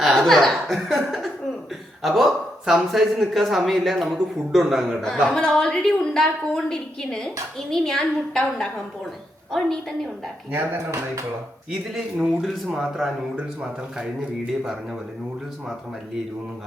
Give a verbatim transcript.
അപ്പൊ സംസാരിച്ച് നിൽക്കാൻ സമയമില്ല, നമുക്ക് ഫുഡ് ഉണ്ടാകാൻ കേട്ടോ. നമ്മൾ ഓൾറെഡി ഉണ്ടാക്കൊണ്ടിരിക്കുന്നു. ഇനി ഞാൻ മുട്ട ഉണ്ടാക്കാൻ പോണ്. നീ തന്നെ ഉണ്ടാക്കി. ഞാൻ തന്നെ ഉണ്ടായിക്കോളാം. ഇതില് നൂഡിൽസ് മാത്രം, ആ നൂഡിൽസ് മാത്രം കഴിഞ്ഞ വീഡിയോ പറഞ്ഞ പോലെ നൂഡിൽസ് മാത്രം വലിയ എരിവൊന്നും